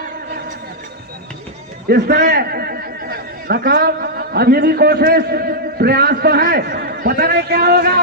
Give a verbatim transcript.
इस तरह नकाम, अब ये भी कोशिश प्रयास तो है, पता नहीं क्या होगा।